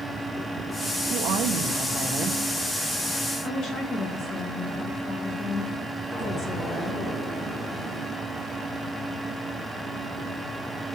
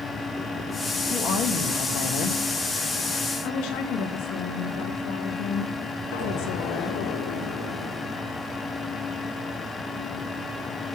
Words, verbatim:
Who are you, my father? I wish I could have decided my father. Thanks a lot.